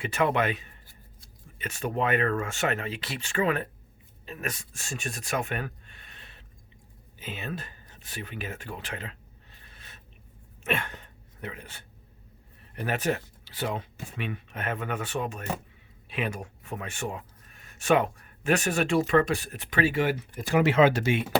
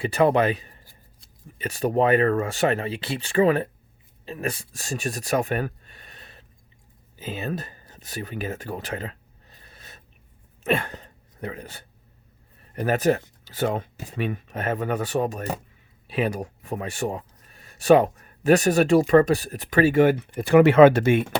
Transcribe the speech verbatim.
could tell by it's the wider uh, side. Now you keep screwing it, and this cinches itself in. And let's see if we can get it to go tighter. There it is. And that's it. So, I mean, I have another saw blade handle for my saw. So, this is a dual purpose. It's pretty good. It's going to be hard to beat.